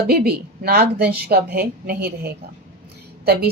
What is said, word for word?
कभी भी नागदंश का भय नहीं रहेगा। तभी